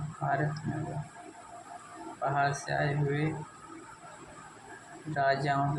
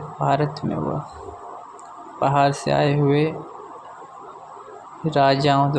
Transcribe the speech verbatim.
भारत में वह बाहर से आए हुए राजाओं